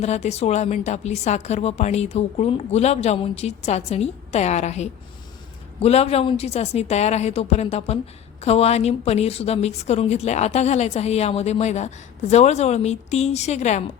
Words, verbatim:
पंधरा ते सोळा मिनटं आपली साखर व पाणी इथं उकळून गुलाबजामुनची चाचणी तयार आहे। गुलाबजामुनची चाचणी तयार आहे तोपर्यंत आपण खवा आणि पनीरसुद्धा मिक्स करून घेतलं आहे। आता घालायचं आहे यामध्ये मैदा। जवळजवळ मी तीनशे ग्रॅम